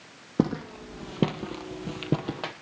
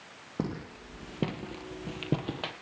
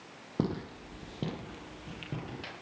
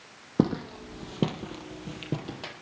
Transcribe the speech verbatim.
(no speech)